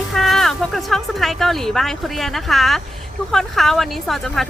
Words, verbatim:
ค่ะพบกับช่องสะพ้ายเกาหลีบายโคเรียนะคะทุกคนคะวันนี้ซอจะพา